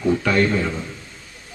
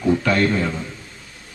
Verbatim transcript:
കൂട്ടായ്മയാണ്.